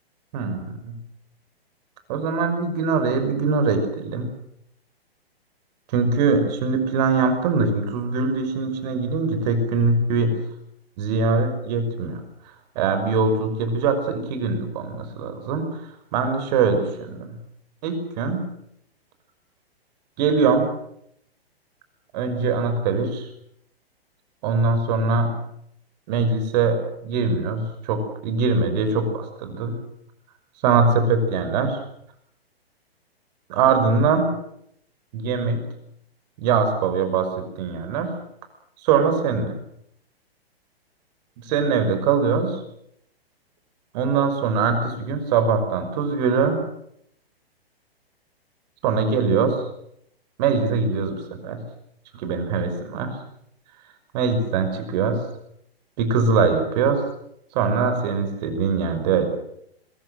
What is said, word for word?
Hmm. O zaman bir gün oraya bir gün oraya gidelim. Çünkü şimdi plan yaptım da şimdi Tuzgölü de işin içine girince tek günlük bir ziyaret yetmiyor. Eğer bir yolculuk yapacaksak iki günlük olması lazım. Ben de şöyle düşündüm. İlk gün geliyorum. Önce Anıtkabir. Ondan sonra meclise girmiyoruz. Çok girme diye çok bastırdı. Sanat sepet yerler. Ardından yemek, Yağız Palı'ya bahsettiğin yerler. Sonra senin. Senin evde kalıyoruz. Ondan sonra ertesi gün sabahtan Tuzgölü. Sonra geliyoruz. Meclise gidiyoruz bu sefer. Çünkü benim hevesim var. Meclisten çıkıyoruz. Bir Kızılay yapıyoruz. Sonra senin istediğin yerde